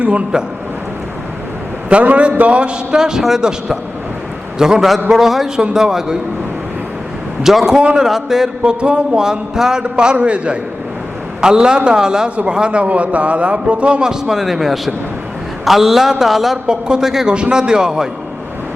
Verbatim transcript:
ঘন্টা, তার মানে দশটা সাড়ে দশটা। যখন রাত বড় হয় সন্ধ্যাও আগেই। যখন রাতের প্রথম ওয়ান থার্ড পার হয়ে যায়, আল্লাহ তাআলা সুবহানাহু ওয়া তাআলা প্রথম আসমানে নেমে আসেন। আল্লাহ তাআলার পক্ষ থেকে ঘোষণা দেওয়া হয়